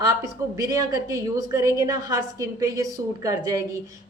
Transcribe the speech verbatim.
आप इसको बिना करके यूज़ करेंगे ना, हर स्किन पे ये सूट कर जाएगी।